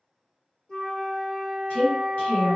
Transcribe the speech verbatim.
Take care.